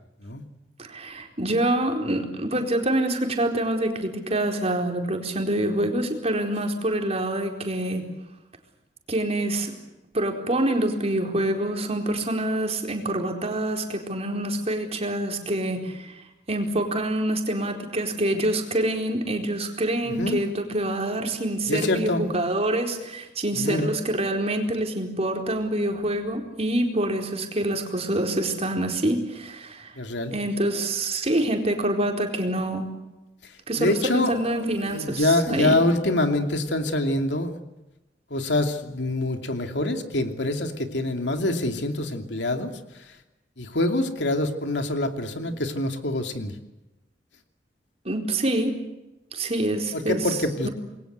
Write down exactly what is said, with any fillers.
¿no? Yo, mm, pues yo también he escuchado temas de críticas a la producción de videojuegos, pero es más por el lado de que quienes proponen los videojuegos son personas encorbatadas que ponen unas fechas, que enfocan unas temáticas que ellos creen, ellos creen que es lo que va a dar sin Y es ser cierto. videojugadores, sin ser los que realmente les importa un videojuego y por eso es que las cosas están así. Es real. Entonces, sí, gente de corbata que no, que De solo está pensando en hecho, finanzas ya, ya ahí. últimamente están saliendo cosas mucho mejores que empresas que tienen más de seiscientos empleados y juegos creados por una sola persona que son los juegos indie. Mm, Sí, sí, es, ¿Por qué? Porque es, pues